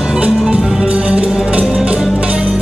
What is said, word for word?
(no speech)